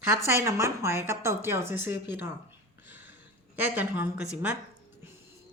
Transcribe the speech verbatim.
ผัดใส่น้ำมันหอยกับเต้าเจี้ยวซื่อๆพี่น้องแย่จันหอมก็สิมา